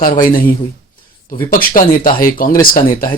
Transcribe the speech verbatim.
कार्रवाई नहीं हुई। तो विपक्ष का नेता है, कांग्रेस का नेता है,